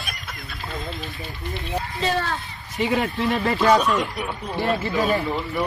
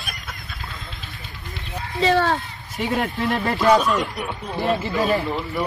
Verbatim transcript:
cigarette પીને બેઠા છો બે કીધે